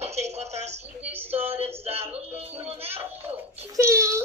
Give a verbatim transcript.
Você contar as suas histórias da aluno, né, amor? Sim.